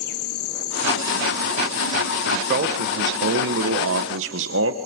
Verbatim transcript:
felt that his own little office was all